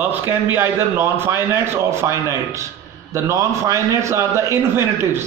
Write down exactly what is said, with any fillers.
Verbs can be either non-finites or finites. The non-finites are the infinitives.